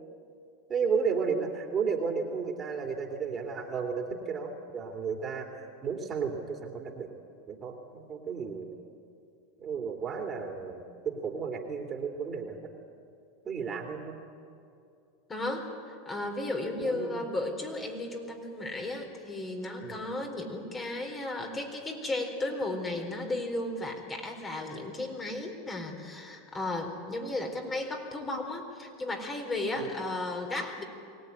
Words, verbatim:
Thế nhưng vấn đề quan điểm là vấn đề quan điểm của người ta là người ta chỉ đơn giản là ờ người ta thích cái đó và người ta muốn săn lùng một cái sản phẩm đặc biệt, vậy thôi, không có gì quá là kinh khủng và ngạc nhiên trong cái vấn đề này hết, có gì lạ không? Có, à, ví dụ giống như bữa trước em đi trung tâm thương mại á, thì nó ừ. có những cái cái cái cái trend túi mù này nó đi luôn và cả vào những cái máy mà uh, giống như là cái máy gấp thú bông á, nhưng mà thay vì á uh, gấp